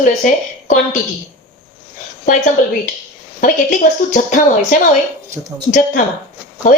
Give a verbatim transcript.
રહેશે quantity. For example wet. હવે કેટલીક વસ્તુ જથ્થામાં હોય, શેમાં હોય? જથ્થામાં. હવે